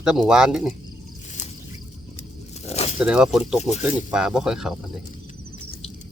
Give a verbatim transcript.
แต่หมู่วานนี่นี่แสดงว่าฝนตกเมื่อคืนนี่ปลาบ่ค่อยเข้าปานใด